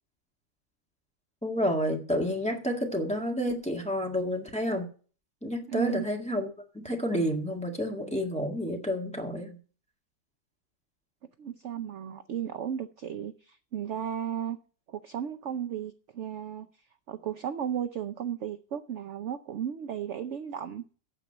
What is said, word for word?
Đúng rồi, tự nhiên nhắc tới cái tụi đó cái chị ho luôn anh thấy hông? Nhắc tới là Ừm. thấy hông thấy có điềm không à chứ hông có yên ổn gì hết trơn á trọi ơi. Sao mà yên ổn được chị? Thành ra cuộc sống công việc, à, ờ, cuộc sống ở môi trường công việc lúc nào nó cũng đầy rẫy biến động.